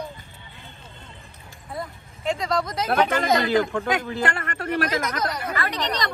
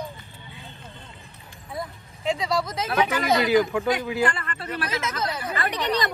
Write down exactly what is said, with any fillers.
ए बाबू देख photo video photo video